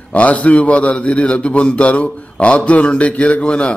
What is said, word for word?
ఆస్తి వివాదాలు తీరి లబ్ధి పొందుతారు. ఆప్తుల నుండి కీలకమైన